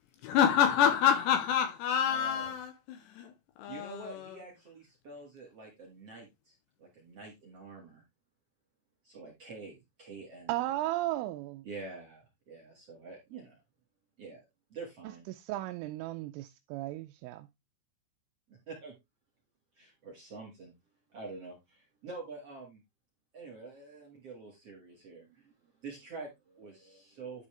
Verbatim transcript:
You know what? He actually spells it like a knight, like a knight in armor. So like K, K N. Oh. Yeah, yeah. So I, you know, yeah, they're fine. Have to sign a non-disclosure. Or something. I don't know. No, but um, anyway, let me get a little serious here. This track was so